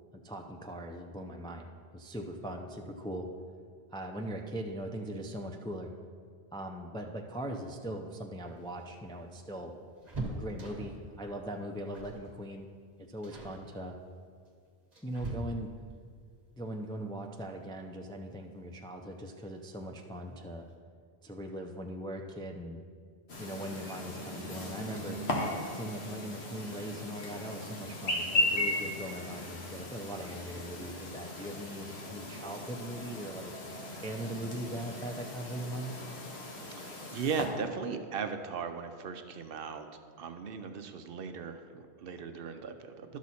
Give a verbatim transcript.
talking cars, it blew my mind. It was super fun, super cool. Uh, when you're a kid, you know, things are just so much cooler. Um, but but Cars is still something I would watch. You know, it's still a great movie. I love that movie. I love Lightning McQueen. It's always fun to, you know, go and go and go and watch that again. Just anything from your childhood, just because it's so much fun to to relive when you were a kid and, you know, when your mind was kind of blown. I remember seeing like Lightning McQueen race and all that. That was so much fun. It really did blow my mind. There's like a lot of animated movies with that. Do you have any, any childhood movies or like animated movies that that, that kind of blow your mind? Yeah, definitely Avatar when it first came out. Um, and, you know, this was later, later during the,